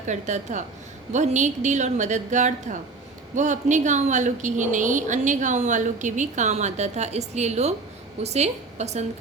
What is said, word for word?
करता था। वह नेक दिल और मददगार था। वह अपने गांव वालों की ही नहीं अन्य गांव वालों के भी काम आता था, इसलिए लोग उसे पसंद